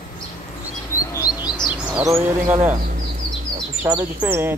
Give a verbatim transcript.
Aroeira, hein, galera? É puxada diferente.